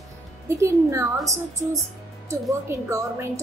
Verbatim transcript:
They can also choose to work in government